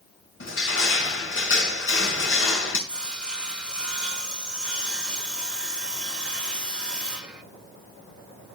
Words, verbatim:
(no speech)